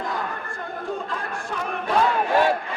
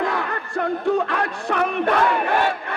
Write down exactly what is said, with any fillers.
Action to action.